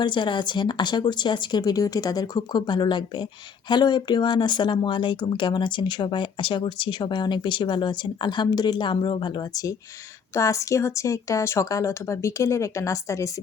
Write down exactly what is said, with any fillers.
যারা আছেন আশা করছি আজকের ভিডিওটি তাদের খুব খুব ভালো লাগবে। হ্যালো এভরিওয়ান, আসসালামু আলাইকুম। কেমন আছেন সবাই? আশা করছি সবাই অনেক বেশি ভালো আছেন। আলহামদুলিল্লাহ আমরাও ভালো আছি। তো আজকে হচ্ছে একটা সকাল অথবা বিকেলের একটা নাস্তা রেসিপি